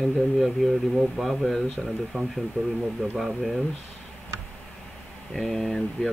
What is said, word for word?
And then we have here remove bubbles, another function to remove the bubbles. And we have